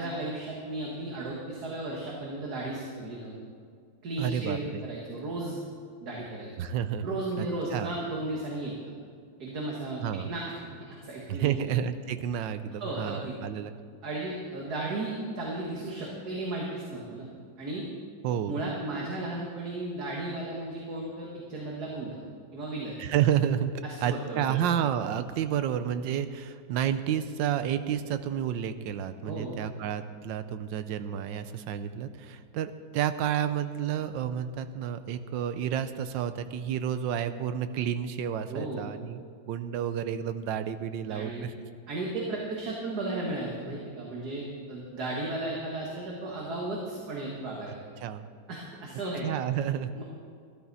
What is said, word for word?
आयुष्यात मी अगदी अडोतीसाव्या वर्षापर्यंत दाढीच ठेवली नव्हती. क्लीन अरे शेव्ह बापरे! करायचो. रोज दाढी करायचो. रोज म्हणजे रोज अच्छा. ना दोन दिवसांनी एकदा. एकदम असा हां. चिकना असायचो मी. चिकना एकदम. हो, हां, अगदी. आलं लक्षात. आणि अ, दाढी चांगली दिसू शकते हे माहितीच नव्हतं ना आणि हो. मुळात माझ्या लहानपणी दाढीवाला म्हणजे कोण तर पिक्चरमधला गुंड किंवा विलन असं होतं अच्छा. म्हणजे. हां, अगदी बरोबर. म्हणजे नाइंटीजचा एटीजचा तुम्ही उल्लेख केलात. म्हणजे त्या हो. काळातला तुमचा जन्म आहे असं सांगितलंत. तर त्या काळामधलं अ, म्हणतात ना एक अ, इराच तसा होता, की हिरो जो आहे पूर्ण क्लीन शेव असायचा हो. आणि गुंड वगैरे एकदम दाढी-बिडी लावून. आणि आणि ते प्रत्यक्षात पण बघायला मिळायचं माहिती आहे का? म्हणजे अ, दाढीवाला एखादा असेल तर तो आगाऊचपणे वागायचा. अच्छा. असं अच्छा. व्हायचं. मग